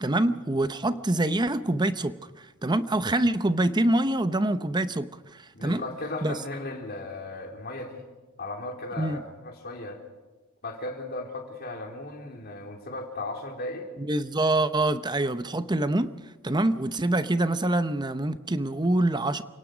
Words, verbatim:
تمام، وتحط زيها كوبايه سكر، تمام، او خلي كوبايتين ميه قدامهم كوبايه سكر. تمام. نفضل كده بس. نغلي ال- المية دي على نار كده مم. خفيفة شوية. بعد كده بنبدأ نحط فيها ليمون ونسيبها بتاع عشر دقايق. بالظبط، ايوه، بتحط الليمون، تمام، وتسيبها كده مثلا ممكن نقول عشر